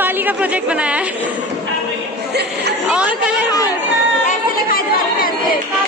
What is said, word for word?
दिवाली का प्रोजेक्ट बनाया है और कलरफुल ऐसे लिखा है दिवाली में ऐसे।